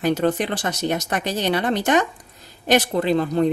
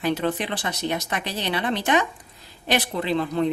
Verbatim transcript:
a introducirlos así hasta que lleguen a la mitad. Escurrimos muy bien.